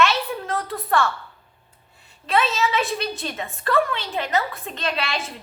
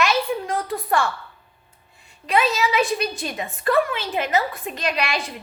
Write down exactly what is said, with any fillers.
dez minutos só, ganhando as divididas. Como o Inter não conseguia ganhar as divididas,